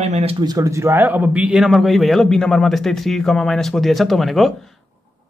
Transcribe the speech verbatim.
Minus two equal to zero आयो। अब B ए नम्बरको यही भइहाल्यो, बी नम्बरमा त्यस्तै थ्री कमा माइनस फोर दिएछ, त भनेको